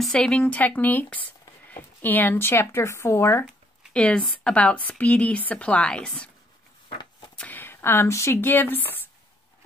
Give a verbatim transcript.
saving techniques, and chapter four is about speedy supplies. Um, she gives